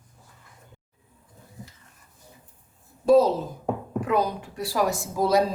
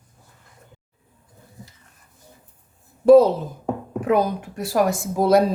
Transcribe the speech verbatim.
Bolo. Pronto, pessoal, esse bolo é